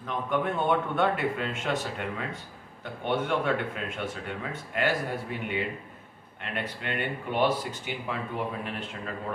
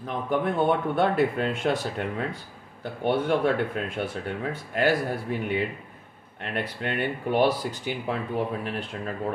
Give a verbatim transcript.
Now coming over to the differential settlements, the causes of the differential settlements as has been laid and explained in clause sixteen point two of Indian Standard Code